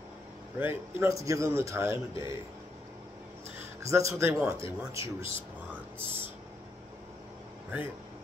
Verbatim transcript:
right? You don't have to give them the time of day. Because that's what they want. They want your response, right?